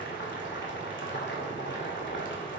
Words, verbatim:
(no speech)